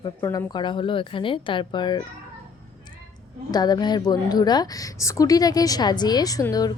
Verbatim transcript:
প্রণাম করা হলো এখানে। তারপর দাদাভাইয়ের বন্ধুরা স্কুটিটাকে সাজিয়ে সুন্দর